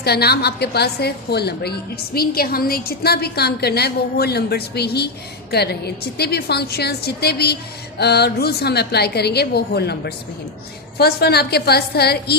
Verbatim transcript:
इसका नाम आपके पास है होल नंबर। इट्स मीन कि हमने जितना भी काम करना है वो होल नंबर्स पे ही कर रहे हैं। जितने भी फंक्शंस, जितने भी रूल्स हम अप्लाई करेंगे वो होल नंबर्स पे हैं। फर्स्ट वन आपके पास था